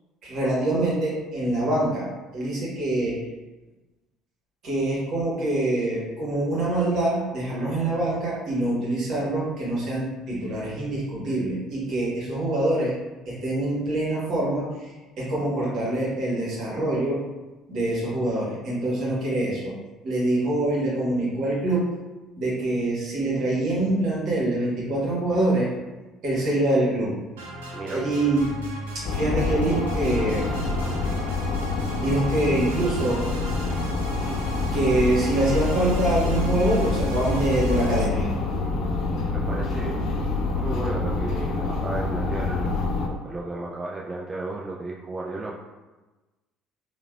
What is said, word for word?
relativamente en la banca. Él dice que, que es como que, como una maldad dejarlos en la banca y no utilizarlos que no sean titulares indiscutibles y que esos jugadores estén en plena forma, es como cortarle el desarrollo de esos jugadores. Entonces no quiere eso. Le dijo y le comunicó al club de que si le traían un plantel de veinticuatro jugadores, él se iba del club. Mira. Y fíjate que él dijo que, dijo que incluso que si le hacía falta algún juego, lo sacaban de, de la academia. Me parece muy bueno lo que me acabas de plantear, lo que me acabas de plantear vos, lo que dijo Guardiola,